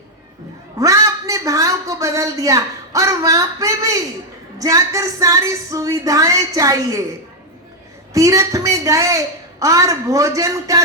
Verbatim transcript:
वहां अपने भाव को बदल दिया और वहां पे भी जाकर सारी सुविधाएं चाहिए। तीर्थ में गए और भोजन का